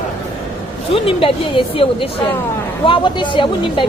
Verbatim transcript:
Su nimba bi ye sie wo de hye. Wa wo de hye wo nimba